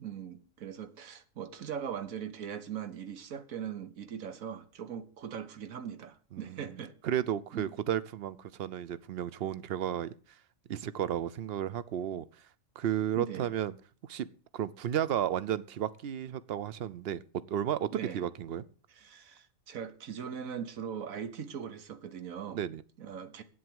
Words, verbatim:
음, 그래서 뭐 투자가 완전히 돼야지만 일이 시작되는 일이라서 조금 고달프긴 합니다. 네. 음, 그래도 그 음, 고달픈 만큼 저는 이제 분명 좋은 결과가 있을 거라고 생각을 하고, 네. 그렇다면 혹시 그럼 분야가 완전 뒤바뀌셨다고 하셨는데, 어, 얼마, 어떻게 네. 뒤바뀐 거예요? 제가 기존에는 주로 아이티 쪽을 했었거든요. 네네. 어,